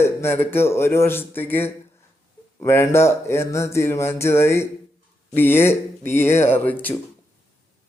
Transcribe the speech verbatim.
നിരക്ക് ഒരു വർഷത്തേക്ക് വേണ്ട എന്ന് തീരുമാനിച്ചതായി ഡി എ ഡി എ അറിയിച്ചു.